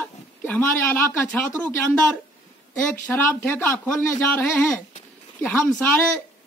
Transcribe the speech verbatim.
कि हमारे इलाका छात्रों के अंदर एक शराब ठेका खोलने जा रहे हैं कि हम सारे